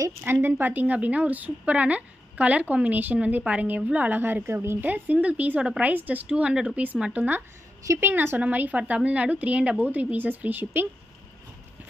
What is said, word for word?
And then பார்த்தீங்க அப்படின்னா ஒரு சூப்பரான கலர் காம்பினேஷன் வந்து பாருங்கள் எவ்வளோ அழகாக இருக்குது அப்படின்ட்டு. சிங்கிள் பீஸோட price just two hundred rupees மட்டும்தான். ஷிப்பிங் நான் சொன்ன மாதிரி for Tamil Nadu three and above three pieces free shipping.